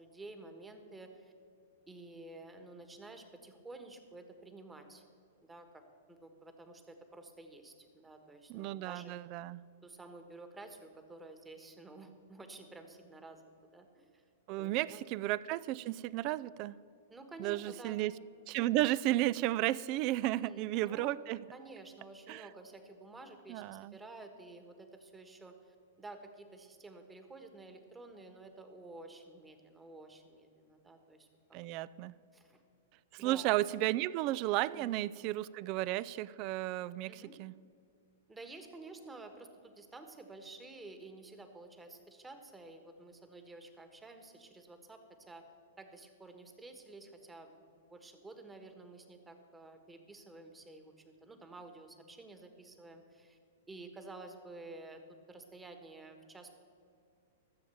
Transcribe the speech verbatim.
людей, моменты, и, ну, начинаешь потихонечку это принимать, да, как, ну, потому что это просто есть, да, то есть, Ну ну, да, даже да-да. ту самую бюрократию, которая здесь, ну, очень прям сильно развита, да. В Вот, ну Мексике бюрократия очень сильно развита? Ну, Даже конечно, да. сильнее, чем даже сильнее, чем в России и в М, ну, Европе? конечно, очень много всяких бумажек вечно А. собирают, и вот это всё еще, да, какие-то системы переходят на электронные, но это очень медленно, очень медленно, да, то есть вот как бы Понятно. Слушай, Да. а у тебя не было желания Мгм. найти русскоговорящих, э, в Мгм. Мексике? Да, есть, конечно, просто тут дистанции большие, и не всегда получается встречаться. И вот мы с одной девочкой общаемся через WhatsApp, хотя так до сих пор и не встретились, хотя больше года, наверно, мы с ней так, а, переписываемся и, в общем-то, ну, там аудиосообщения записываем. И, казалось бы, тут расстояние в час